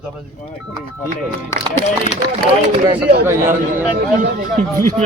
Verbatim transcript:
Waheguru ji Ki Fateh.